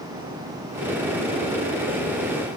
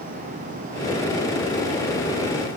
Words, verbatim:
(no speech)